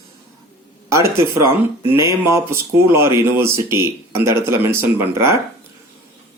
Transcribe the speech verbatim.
அடுத்து from name of school or university அந்த இடத்துல மென்ஷன் பண்ற.